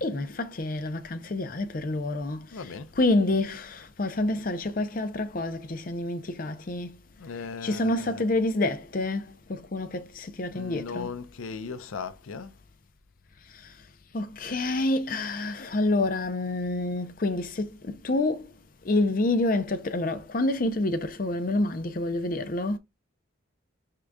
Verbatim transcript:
Eh, ma infatti è la vacanza ideale per loro. Va bene. Quindi, poi fammi pensare, c'è qualche altra cosa che ci siamo dimenticati? Ci sono Eh, state delle disdette? Qualcuno che si è tirato indietro? Non che io sappia. Ok, eh, allora, mm, quindi se tu il video entro... tre- Allora, quando è finito il video, per favore, me lo mandi che voglio vederlo?